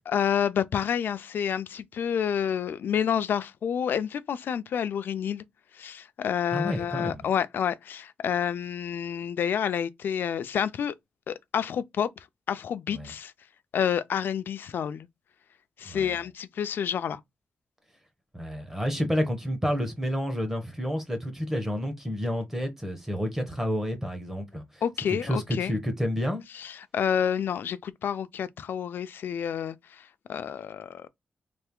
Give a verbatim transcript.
Euh, bah pareil, hein, c'est un petit peu euh, mélange d'afro. Elle me fait penser un peu à Lauryn Hill. Ah ouais, quand Euh, même. ouais, ouais. Euh, d'ailleurs, elle a été. Euh, c'est un peu euh, afro-pop, Ouais, afro-beats, euh, R and B soul. C'est un ouais. petit peu ce genre-là. Ouais. Alors, je sais pas, là, quand tu me parles de ce mélange d'influences, là, tout de suite, là, j'ai un nom qui me vient en tête. euh, C'est Rokia Traoré, par exemple. Ok, C'est quelque chose que ok. tu que t'aimes bien? Euh, non, j'écoute pas Rokia Traoré. C'est euh, euh,